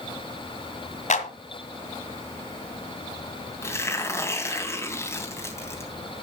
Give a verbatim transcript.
(no speech)